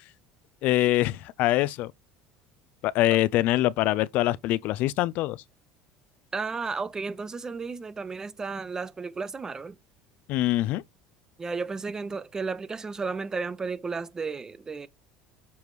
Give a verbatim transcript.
eh, a eso, pa- eh, tenerlo para ver todas las películas. ¿Sí están todos? Ah, ok, entonces en Disney también están las películas de Marvel. Ujú. Ya, yo pensé que, ento- que en la aplicación solamente habían películas de, de